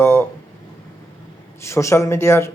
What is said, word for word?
social মিডিয়ার